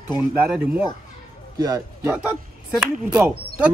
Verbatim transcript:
ton l'arrêt de mort qui a, qui a... c'est fini pour toi. Toi,